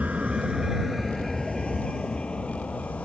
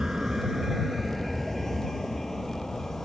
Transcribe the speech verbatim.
(no speech)